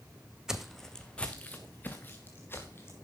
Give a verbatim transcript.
(no speech)